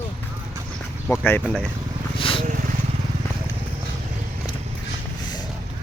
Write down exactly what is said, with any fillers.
บ่ไกลปานใด